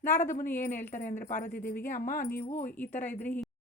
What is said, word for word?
ನಾರದ ಮುನಿ ಏನು ಹೇಳ್ತಾರೆ ಅಂದರೆ ಪಾರ್ವತಿ ದೇವಿಗೆ, ಅಮ್ಮ ನೀವು ಈ ಥರ ಇದ್ರಿ